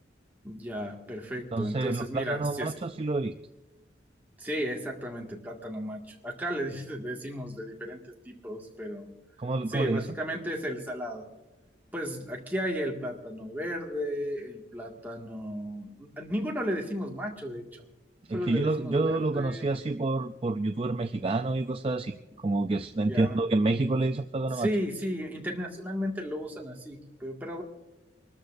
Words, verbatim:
Ya, perfecto. Entonces, los Entonces, mira, plátanos si es, machos sí lo he visto. sí, exactamente, plátano macho. Acá le dice- decimos de diferentes tipos, pero ¿Cómo, cómo sí, le dicen? básicamente es el salado. Pues aquí hay el plátano verde, el plátano... A ninguno le decimos macho, de hecho. Es Solo que le yo lo, decimos yo lo conocí verde. así por, por youtubers mexicanos y cosas así. Como que s- entiendo Ya. que en México le dicen plátano macho. Sí, sí, internacionalmente lo usan así, pero, pero